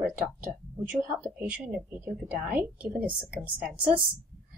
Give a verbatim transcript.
for a doctor. Would you help the patient in the video to die, given his circumstances?